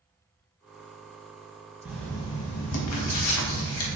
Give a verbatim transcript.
(no speech)